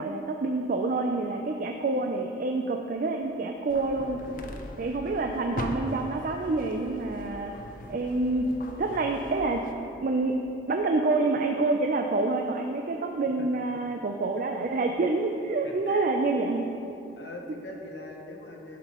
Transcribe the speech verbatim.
topping phụ thôi thì là cái chả cua thì em cực kỳ thích ăn chả cua luôn. Thì không biết là thành phần bên trong nó có cái gì nhưng mà em thích ăn, đấy là mình bánh canh cua nhưng mà ăn cua chỉ là phụ thôi, còn ăn mấy cái topping phụ phụ đó lại là chính. Đó là như vậy.